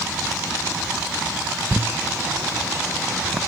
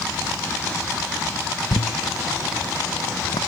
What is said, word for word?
(no speech)